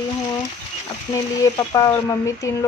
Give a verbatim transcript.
हूँ अपने लिए, पापा और मम्मी तीन लोग